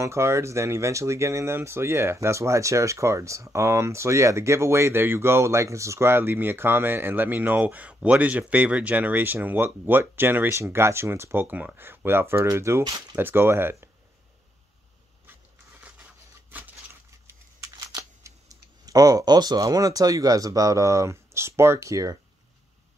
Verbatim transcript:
cards than eventually getting them. So yeah, that's why I cherish cards. Um so yeah, the giveaway, there you go. Like and subscribe, leave me a comment, and let me know what is your favorite generation and what what generation got you into Pokemon. Without further ado, let's go ahead. Oh, also, I want to tell you guys about uh, Spark here.